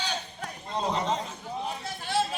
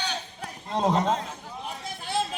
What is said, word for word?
Oh,